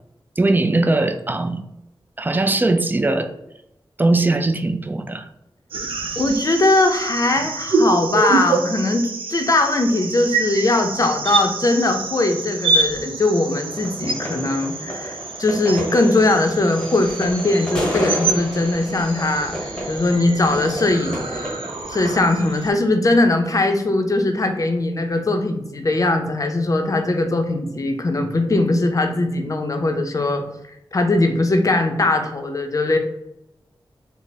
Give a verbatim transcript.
因为你那个嗯，好像涉及的东西还是挺多的。我觉得还好吧，可能最大问题就是要找到真的会这个的人，就我们自己可能就是更重要的是会分辨，就是这个人是不是真的像他，比如说你找的摄影摄像什么，他是不是真的能拍出就是他给你那个作品集的样子，还是说他这个作品集可能不并不是他自己弄的，或者说他自己不是干大头的，就类